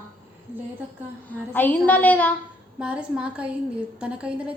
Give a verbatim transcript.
లేదక్క. అయిందా లేదా మ్యారేజ్? మాకు అయింది, తనకు అయిందా